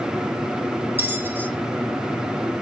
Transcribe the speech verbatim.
(no speech)